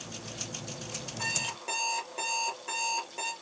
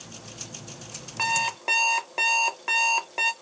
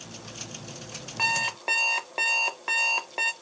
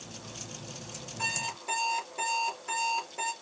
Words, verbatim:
(no speech)